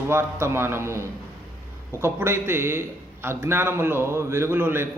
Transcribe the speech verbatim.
సువర్తమానము. ఒకప్పుడైతే అజ్ఞానములో వెలుగులో లేకుండా